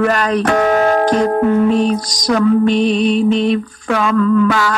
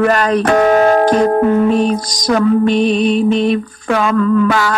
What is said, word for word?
Right, give me some meaning from my